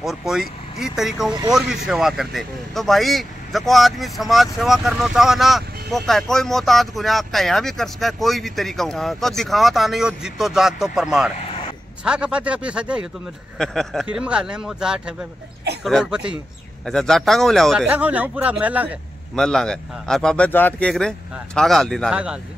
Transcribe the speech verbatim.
और कोई ई तरीका और भी सेवा कर दे। तो भाई जको आदमी समाज सेवा करना चाहो ना वो कह कोई मोहताज को कहीं भी कर सके कोई भी तरीका हो तो दिखावा था नहीं हो जीतो जात तो प्रमाण छा का पति का पैसा दे तुम्हें फिल्म का ले मो जाट है करोड़पति। अच्छा जाटा को ले आओ जाटा को ले पूरा मेला के मेला के और पाबे जाट के एक रे छा गाल दी ना।